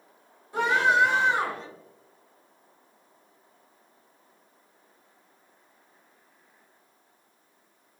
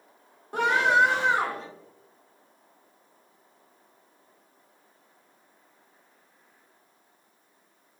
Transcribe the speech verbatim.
(no speech)